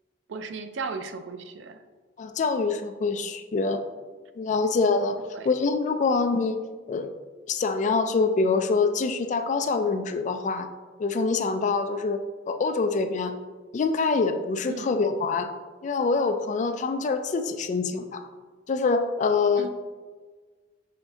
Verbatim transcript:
我是教育社会学。啊，教育社会学，了解了。我觉对。得如果你呃想要就比如说继续在高校任职的话，比如说你想到就是呃欧洲这边，应该也不是特别嗯难，因为我有朋友他们就是自己申请的，就是呃